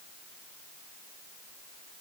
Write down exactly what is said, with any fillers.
(no speech)